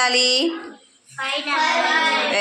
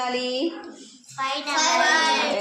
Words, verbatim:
very